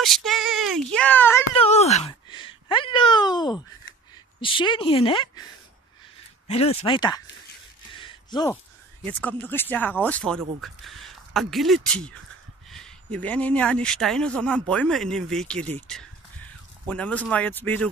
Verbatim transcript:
Schnell. Ja, hallo. Hallo. Ist schön hier, ne? Na los, weiter. So, jetzt kommt eine richtige Herausforderung. Agility. Hier werden ihnen ja nicht Steine, sondern Bäume in den Weg gelegt. Und da müssen wir jetzt beide